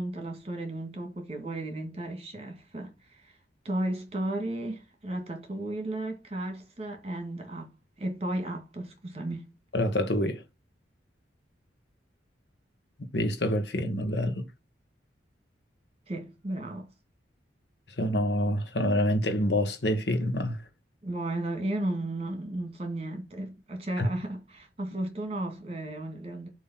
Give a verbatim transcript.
La storia di un topo che vuole diventare chef. Toy Story, Ratatouille, Cars and Up. E poi Up, scusami. Ratatouille. Ho visto quel film, bello. Sì, bravo. Sono, sono veramente il boss dei film. Guarda, io non, non- non so niente. Cioè, a fortuna eh, le-